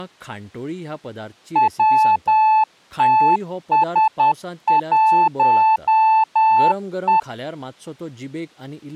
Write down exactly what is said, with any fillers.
खानटोळी ह्या पदार्थची रेसिपी सांगतां. खानटोळी हो पदार्थ पावसांत केल्यार चड बरो लागता. गरम गरम खाल्यार मातसो तो जिबेक आनी इल्लो